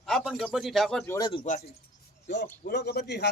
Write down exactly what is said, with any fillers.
આ પણ ગબ્બરજી ઠાકોર જોડે જ ઉભા છે. જો બોલો ગબ્બરજી.